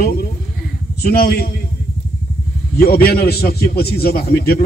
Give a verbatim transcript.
चुनावी यो अभियानहरु सकिएपछि जब हामी